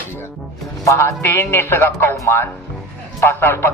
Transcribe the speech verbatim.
Pahatiin ni sa kauman pasal pag